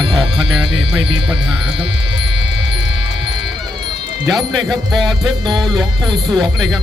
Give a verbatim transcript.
ออกคะแนนนี่ไม่มีปัญหาครับย้ำเลยครับปอเทคโนหลวงปู่สวงเลยครับ